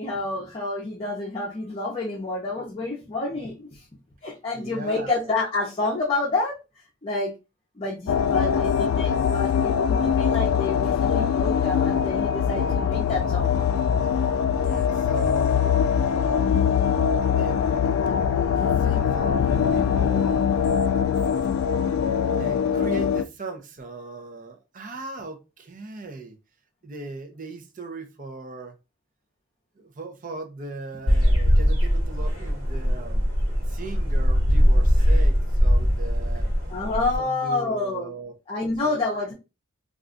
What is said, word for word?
how how he doesn't have his love anymore. That was very funny. And you make a, Yeah. sa- a song about that, like, but but it didn't, but it would be like they recently broke up, and then he decided to make that song. Yeah. So the the thing for the people uh, create the songs. Uh, ah, okay. The the history for for, for the Ya no tengo tu love is the um, singer divorced, so the if of Oh, do I know that was